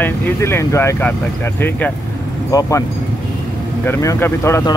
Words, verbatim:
Easily enjoy कर सकते हैं। ठीक है, ओपन गर्मियों का भी थोड़ा थोड़ा